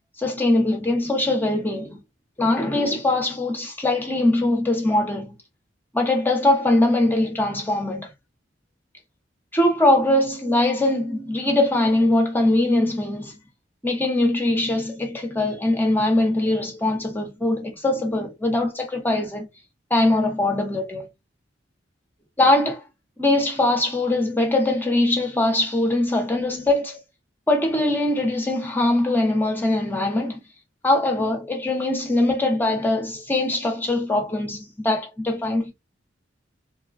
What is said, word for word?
Sustainability and social well being. Plant based fast foods slightly improve this model, but it does not fundamentally transform it. True progress lies in redefining what convenience means, making nutritious, ethical, and environmentally responsible food accessible without sacrificing time or affordability. Plant based fast food is better than traditional fast food in certain respects, particularly in reducing harm to animals and environment. However, it remains limited by the same structural problems that define